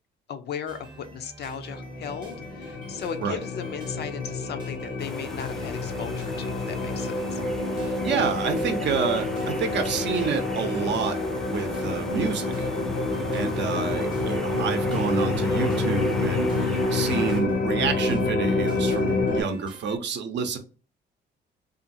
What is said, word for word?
aware of what nostalgia held, so it Right. gives them insight into something that they may not have had exposure to, if that makes sense. Yeah, I think, uh, I think I've seen it a lot with, uh, music, and, uh, you know, I've gone onto YouTube and seen reaction videos from younger folks listen